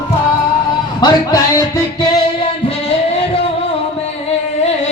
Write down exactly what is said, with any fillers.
और कैद के